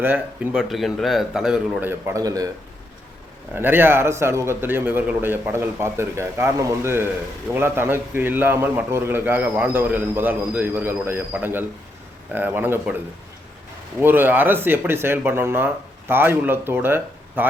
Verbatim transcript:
பின்பற்றுகின்ற தலைவர்களுடைய படங்கள் நிறையா அரசு அலுவலகத்திலையும் இவர்களுடைய படங்கள் பார்த்துருக்கேன். காரணம் வந்து இவங்களாம் தனக்கு இல்லாமல் மற்றவர்களுக்காக வாழ்ந்தவர்கள் என்பதால் வந்து இவர்களுடைய படங்கள் வணங்கப்படுது. ஒரு அரசு எப்படி செயல்படணும்னா தாய் உள்ளத்தோட தாய்